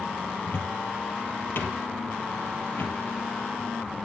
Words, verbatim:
(no speech)